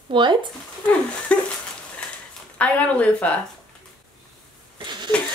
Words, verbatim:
What? I got a loofah.